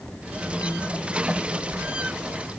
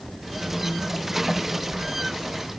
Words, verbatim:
(no speech)